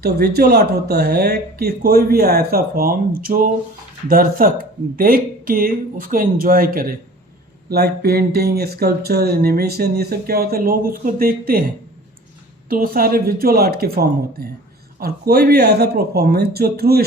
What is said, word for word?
तो visual art होता है कि कोई भी ऐसा फॉर्म जो दर्शक देख के उसको एंजॉय करे, लाइक पेंटिंग, स्कल्पचर, एनिमेशन, ये सब क्या होता है, लोग उसको देखते हैं, तो सारे विजुअल आर्ट के फॉर्म होते हैं। और कोई भी ऐसा परफॉर्मेंस जो थ्रू